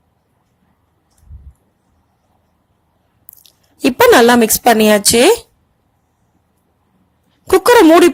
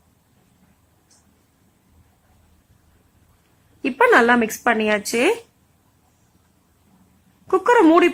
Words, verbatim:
இப்ப நல்லா மிக்ஸ் பண்ணியாச்சு. குக்கரை மூடி